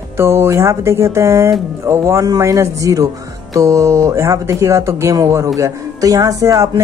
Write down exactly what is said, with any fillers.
तो यहाँ पे देखते हैं वन माइनस जीरो, तो यहाँ पे देखिएगा तो गेम ओवर हो गया। तो यहाँ से आपने